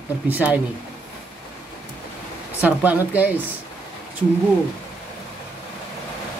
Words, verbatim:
Terpisah ini. Besar banget guys. Jumbo.